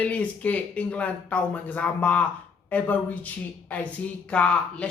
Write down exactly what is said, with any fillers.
Ellis K အင်္ဂလန်တောင်မန်ကစားမ Everechi Isika